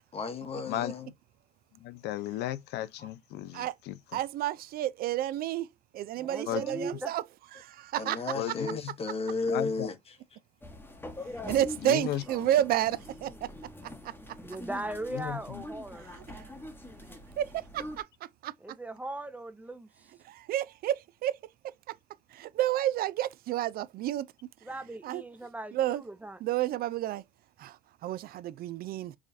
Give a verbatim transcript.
Why you Mag wasn't? Magda, you like catching cruise I, with people. That's my shit. It ain't me. Is anybody But shitting on himself? And that but shit Magda, stirred. And it do you know stink real bad. The diarrhea or hard? Is it hard or loose? The way I get you as off mute. Probably eating somebody's food or something. The way she probably go like, I wish I had a green bean.